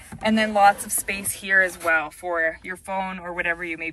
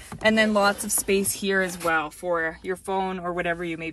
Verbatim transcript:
And then lots of space here as well for your phone or whatever you may